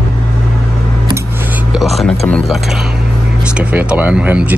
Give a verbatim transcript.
يلا خلينا نكمل مذاكرة. نسكافيه طبعا مهم جدا.